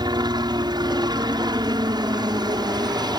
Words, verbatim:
(no speech)